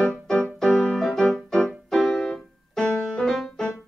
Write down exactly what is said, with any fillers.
(no speech)